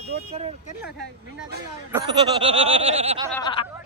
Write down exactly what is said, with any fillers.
દોઢ કરોડ કેટલા થાય? મહિના કેટલા આવે?